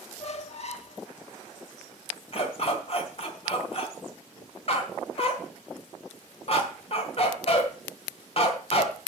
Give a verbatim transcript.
(no speech)